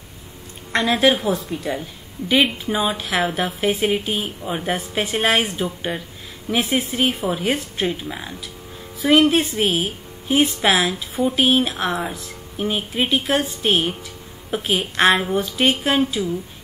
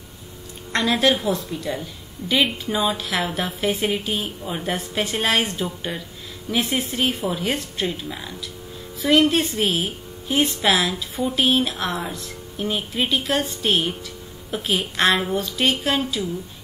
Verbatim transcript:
Another hospital did not have the facility or the specialized doctor necessary for his treatment. So in this way, he spent fourteen hours in a critical state, okay, and was taken to